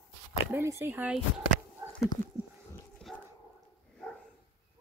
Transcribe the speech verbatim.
Belly, say hi.